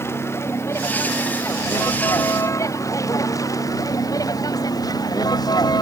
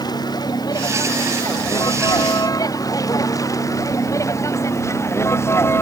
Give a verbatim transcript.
(no speech)